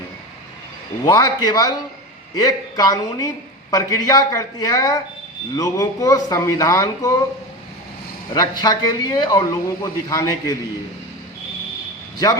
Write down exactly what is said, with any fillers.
वह केवल एक कानूनी प्रक्रिया करती है लोगों को, संविधान को रक्षा के लिए और लोगों को दिखाने के लिए। जब